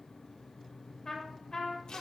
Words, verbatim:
(no speech)